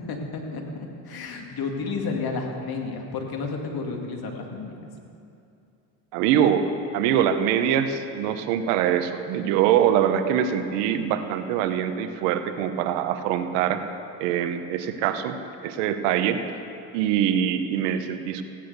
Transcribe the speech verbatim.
Yo utilizaría las medias. ¿Por qué no se te ocurrió utilizar las medias? Amigo, amigo, las medias no son para eso. Yo la verdad es que me sentí bastante valiente y fuerte como para afrontar eh, ese caso, ese detalle, y, y me sentí